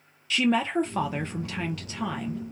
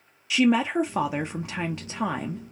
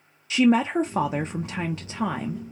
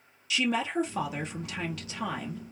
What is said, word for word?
She met her father from time to time,